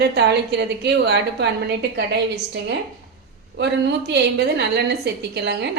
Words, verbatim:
தாளிக்கிறதுக்கு அடுப்பு ஆன் பண்ணிட்டு கடாய் வச்சிட்டேங்க. ஒரு நூற்றி ஐம்பது நல்லெண்ணெய் சேர்த்திக்கலாங்க.